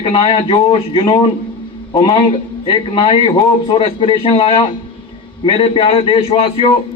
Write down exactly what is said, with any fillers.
एक नया जोश, जुनून, उमंग, एक नई होप्स और एस्पिरेशन लाया। मेरे प्यारे देशवासियों,